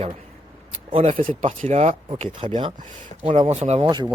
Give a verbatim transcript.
On a fait cette partie là, ok, très bien. On avance, on avance. Je vais vous